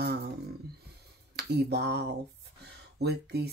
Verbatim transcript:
um, evolve with these